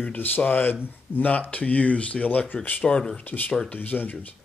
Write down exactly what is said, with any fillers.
decide not to use the electric starter to start these engines.